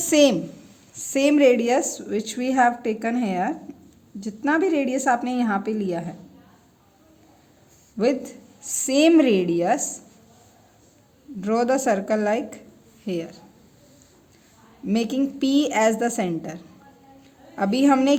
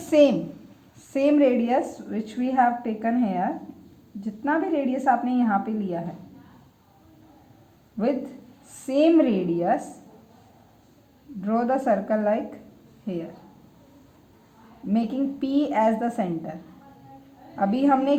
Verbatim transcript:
Same same radius which we have taken hair, जितना भी radius आपने यहाँ पे लिया है, with same radius draw the circle like here, making P as the center. अभी हमने